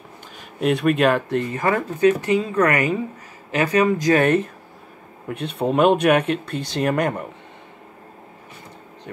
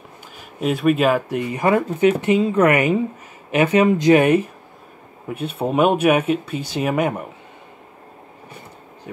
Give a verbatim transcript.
is we got the one hundred fifteen grain F M J, which is Full Metal Jacket P C M ammo.